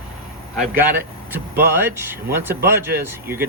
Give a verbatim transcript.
I've got it to budge, and once it budges, you're going